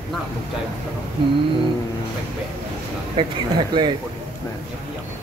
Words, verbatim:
น่าตกใจเหมือนกันแปลกๆแปลกๆเลย